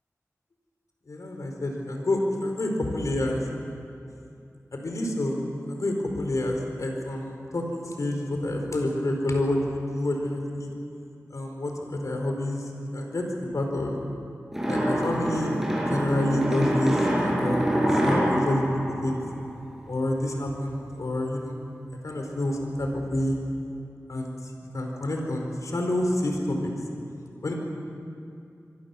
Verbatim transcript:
You know, like I said, you can go. You can go a couple layers. I believe so. You can go a couple layers, like from talking stage, what are what is your favorite color, what do you do, what do you eat, um, what what are your hobbies. You can get to the part of like my family generally does this, and um, share pictures with it, or this happened, or you know, I kind of feel some type of way, and you can connect on shallow, safe topics. When